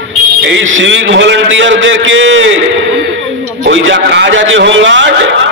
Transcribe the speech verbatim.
এই সিভিক ভলেন্টিয়ারদেরকে ওই যা কাজ আছে হোমগার্ড